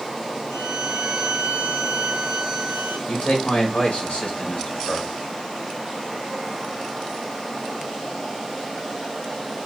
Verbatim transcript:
You take my advice, insisted Mister Charlie.